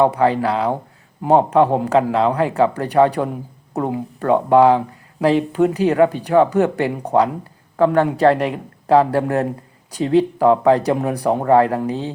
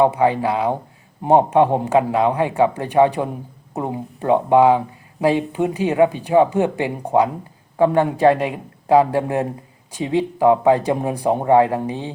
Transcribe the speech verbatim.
เอาภัยหนาวมอบผ้าห่มกันหนาวให้กับประชาชนกลุ่มเปราะบางในพื้นที่รับผิดชอบเพื่อเป็นขวัญกำลังใจในการดำเนินชีวิตต่อไปจำนวนสองรายดังนี้